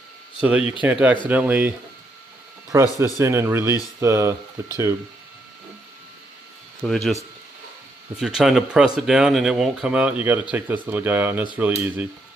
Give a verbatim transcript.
so that you can't accidentally press this in and release the, the tube. So they just, if you're trying to press it down and it won't come out, you got to take this little guy out, and it's really easy.